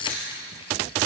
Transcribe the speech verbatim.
(no speech)